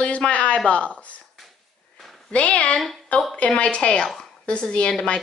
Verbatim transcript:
Lose my eyeballs. Then, oh, and my tail. This is the end of my